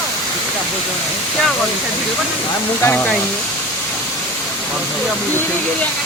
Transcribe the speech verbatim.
क्या